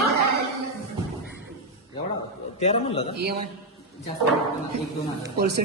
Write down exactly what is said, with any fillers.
एवढा तेरा म्हणलं का? ई एम आय जास्त एक दोन हजार